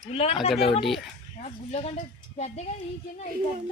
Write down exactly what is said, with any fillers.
అక్కడ ఒకటి